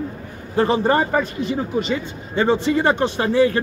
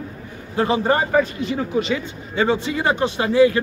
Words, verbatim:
Er komt draaipaksjes in een courgette. Hij wil zeggen dat kost dat negen